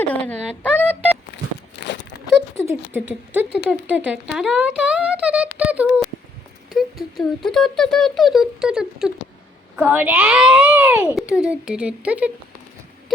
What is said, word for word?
Go